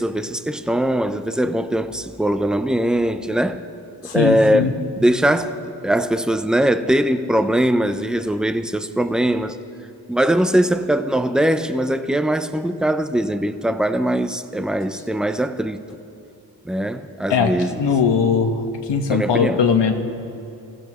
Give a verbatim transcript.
resolver essas questões, às vezes é bom ter um psicólogo no ambiente, né? Sim, é, sim. Deixar as, as pessoas, né, terem problemas e resolverem seus problemas. Mas eu não sei se é por causa do Nordeste, mas aqui é mais complicado às vezes, o ambiente de trabalho é mais, é mais, tem mais atrito, né? Às é, vezes. No, aqui em São Paulo, opinião. Pelo menos.